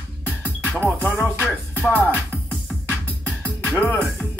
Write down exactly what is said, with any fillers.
Come on, turn those wrists. Five. Good.